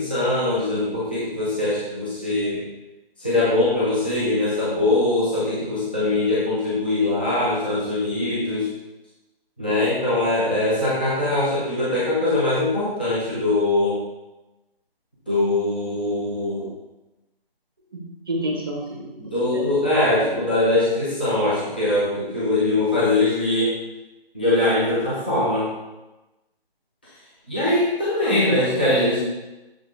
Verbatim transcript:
Pensando, dizendo por que que você acha que você seria bom para você ganhar essa bolsa, o que que você também iria contribuir lá nos Estados Unidos, né? Então, é, é- essa carta eu acho a biblioteca é a coisa mais importante do, do, do, do é, tipo, da, da inscrição. Eu acho que é o que eles vão fazer eles de, de olharem de outra forma. E aí também, né? Que a gente